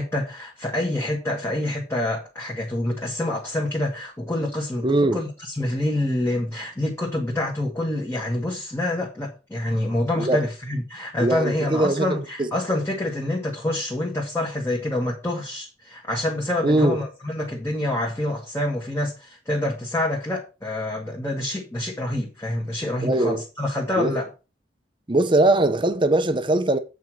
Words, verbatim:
حته في اي حته في اي حته حاجات، ومتقسمه اقسام كده، وكل قسم امم. كل قسم ليه ال- ليه الكتب بتاعته، وكل يعني بص، لا لا لا يعني موضوع لا مختلف، فاهم؟ انا بتاع لا، ده انت ايه، انا كده كده اصلا بتركز. اصلا فكره ان انت تخش وانت في صرح زي كده وما تتوهش، عشان بسبب ان هو امم. منظمين لك الدنيا وعارفين اقسام وفي ناس تقدر تساعدك، لا آه، ده ده, ده شيء ده شيء رهيب، فاهم؟ ده شيء رهيب ايوه. خالص. انت دخلتها ولا بص لا، بص لا، انا دخلت يا باشا، دخلت انا